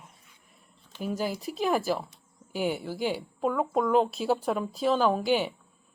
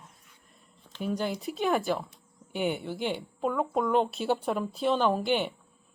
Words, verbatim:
굉장히 특이하죠. 예, 이게 볼록볼록 기갑처럼 튀어나온 게